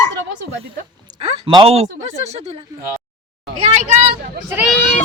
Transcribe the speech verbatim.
बसू का तिथं माऊ बसू तुला. श्री